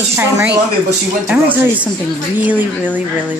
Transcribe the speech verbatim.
She's time, from right? Colombia, but she went to I'm going to tell you something really, really, really